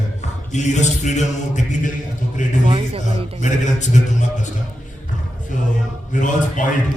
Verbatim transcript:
ಈ ಇನ್ನಷ್ಟು freedom technically ಅಥವಾ ಕ್ರಿಯೇಟಿವ್ಲಿ ಬೇರೆ ಕಡೆ ಸಿಗೋದು ತುಂಬಾ ಕಷ್ಟ. So we are all spoiled.